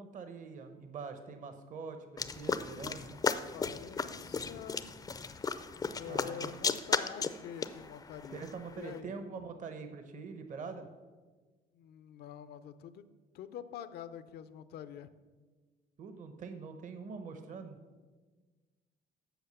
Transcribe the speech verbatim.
montaria aí, ó, embaixo, tem mascote, brinquedo, montaria. Tem alguma montaria aí pra ti aí, liberada? Não, mas tá tudo, tudo apagado aqui as montarias. Tudo? Não tem, não tem uma mostrando?